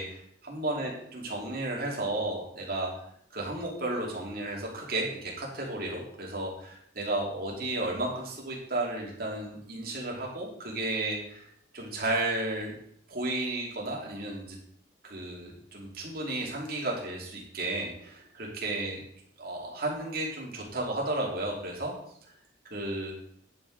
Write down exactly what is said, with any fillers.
한 번에 좀 정리를 해서 내가 그 항목별로 정리를 해서 크게 이렇게 카테고리로 그래서 내가 어디에 얼마큼 쓰고 있다를 일단은 인식을 하고 그게 좀 잘 보이거나 아니면 이제 그 좀 충분히 상기가 될 수 있게 그렇게 어 하는 게 좀 좋다고 하더라고요. 그래서 그